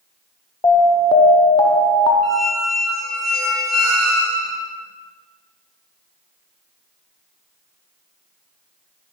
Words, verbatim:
(no speech)